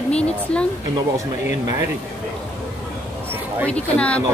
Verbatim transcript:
minutes lang. En dat was maar één merk. Pwede ka na